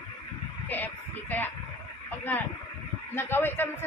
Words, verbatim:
K F C. Kaya pag na, nag-away kami sa